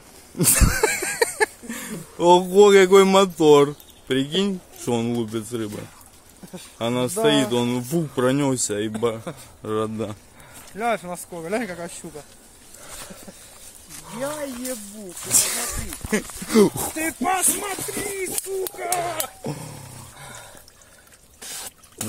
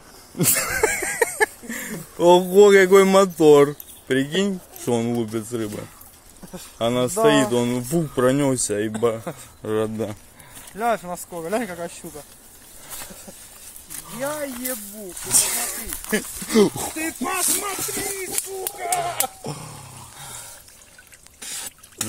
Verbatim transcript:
Ого, какой мотор. Прикинь, что он лупит с рыбой. Она да. стоит, он фух, пронесся и борода. Глянь насколько, глянь какая щука. Я ебу, ты посмотри. Ты посмотри, сука!